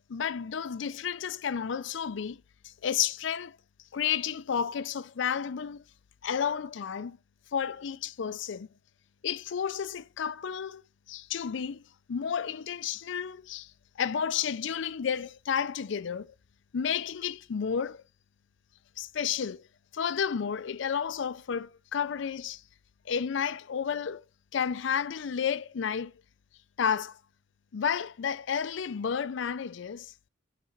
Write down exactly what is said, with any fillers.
But those differences can also be a strength, creating pockets of valuable alone time for each person. It forces a couple to be more intentional about scheduling their time together, making it more special. Furthermore, it allows of for coverage. A night owl can handle late night tasks, while the early bird manages